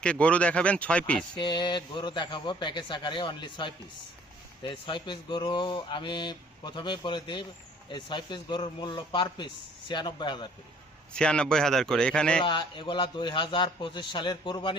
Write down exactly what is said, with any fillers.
কে গরু দেখাবেন ছয় পিস। আজকে গরু দেখাবো প্যাকেজ আকারে অনলি ছয় পিস। এই ছয় পিস গরু আমি প্রথমেই বলে দিই, এই ছয় পিস গরুর মূল্য পার পিস ছিয়ানব্বই হাজার করে ছিয়ানব্বই হাজার করে। এখানে এগুলা দুই হাজার পঁচিশ সালের কোরবানি